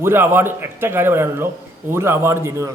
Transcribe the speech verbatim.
ഒരു അവാർഡ് ഒറ്റ കാര്യം പറയാനുള്ളൂ, ഒരു അവാർഡ് ജനുവൻ